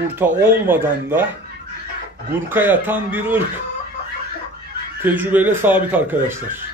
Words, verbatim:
Yumurta olmadan da gurka yatan bir ırk. Tecrübeyle sabit arkadaşlar.